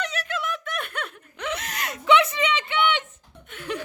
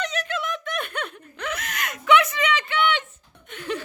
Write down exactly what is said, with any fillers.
Yakalandı. Koş Rüya koş.